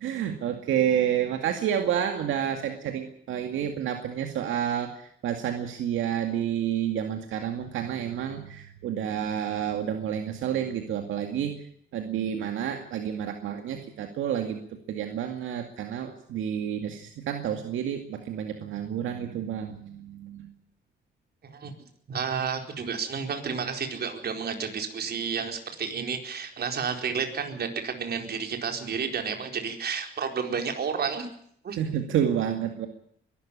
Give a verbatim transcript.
Oke, makasih ya Bang, udah sharing-sharing, eee, ini pendapatnya soal batasan usia di zaman sekarang mah, karena emang udah udah mulai ngeselin gitu, apalagi, eee, di mana lagi marak-maraknya kita tuh lagi butuh pekerjaan banget, karena di Indonesia kan tahu sendiri makin banyak pengangguran gitu Bang. Mhm. Ah, aku juga seneng Bang, terima kasih juga udah mengajak diskusi yang seperti ini. Karena sangat relate kan dan dekat dengan diri kita sendiri dan emang jadi problem banyak orang. Betul banget Bang.